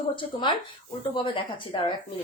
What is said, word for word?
হচ্ছে তোমার উল্টো ভাবে দেখাচ্ছি, দাঁড়াও এক মিনিট।